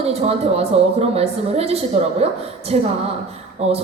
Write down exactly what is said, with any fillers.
저한테 와서 그런 말씀을 해주시더라고요. 제가 어,